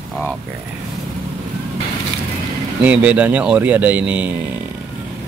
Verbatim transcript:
Oke. Nih bedanya ori ada ini.